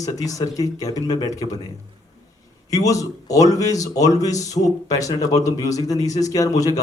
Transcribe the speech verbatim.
Satish sir के cabin में बैठ के बने हैं. He was always always so passionate about the music. Then he says कि यार मुझे